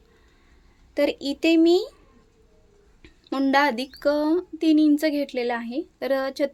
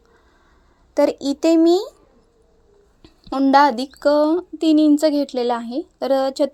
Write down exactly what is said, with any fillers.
तर इथे मी उंडा अधिक तीन इंच घेतलेला आहे. तर